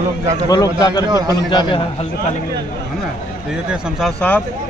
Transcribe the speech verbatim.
लोग जाकर वो लोग जाकर के हल निकालेंगे, है ना। तो ये थे शमशाद साहब।